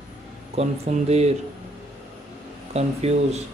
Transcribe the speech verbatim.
confundir, confuse.